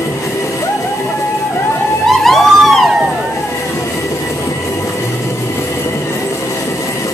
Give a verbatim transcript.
(no speech)